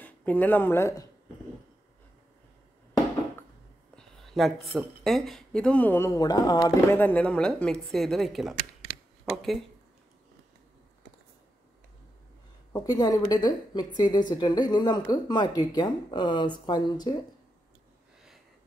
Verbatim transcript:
പിന്നെ നമ്മൾ നട്ട്സും ഇതും മൂന്നും കൂടെ ആദ്യമേ തന്നെ നമ്മൾ മിക്സ് ചെയ്ത് വെക്കണം. ഓക്കെ ഓക്കെ ഞാനിവിടെ ഇത് മിക്സ് ചെയ്ത് വെച്ചിട്ടുണ്ട്. ഇനി നമുക്ക് മാറ്റി വയ്ക്കാം. സ്പഞ്ച്